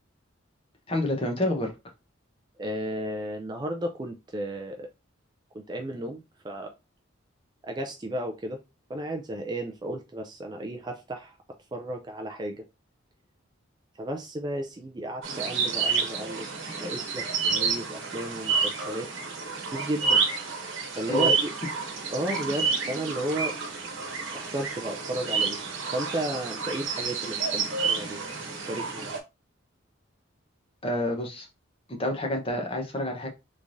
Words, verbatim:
الحمد لله تمام، إنت إيه أخبارك؟ آه النهارده كنت آه كنت قايم من النوم فاجازتي بقى وكده. فانا قاعد زهقان فقلت بس انا ايه هفتح اتفرج على حاجه. فبس بقى يا سيدي قعدت اقلب اقلب اقلب، لقيت لك كميه افلام ومسلسلات كتير جدا. فاللي هو واو! إيه- اه بجد، فانا اللي هو احترت بقى اتفرج على ايه. فانت انت ايه الحاجات اللي بتحب تتفرج عليها؟ شاركني. آه بص، أنت أول حاجة أنت عايز تتفرج على حاجة